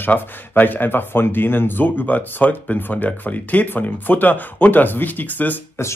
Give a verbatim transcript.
schaffe, weil ich einfach von denen so überzeugt bin, von der Qualität, von dem Futter und das Wichtigste ist, es